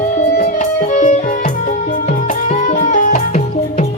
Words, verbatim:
(no speech)